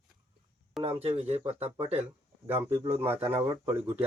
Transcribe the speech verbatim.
નામ છે વિજય પ્રતાપ પટેલ, ગામ પીપલોદ, માતાના વડ, પળી ગુટિયા.